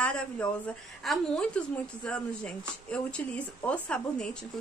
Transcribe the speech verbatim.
maravilhosa. Há muitos, muitos anos, gente, eu utilizo o sabonete do